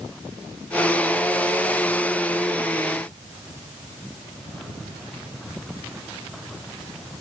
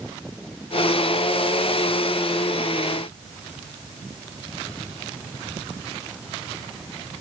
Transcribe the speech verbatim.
(no speech)